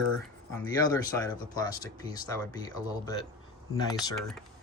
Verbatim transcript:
on the other side of the plastic piece, that would be a little bit nicer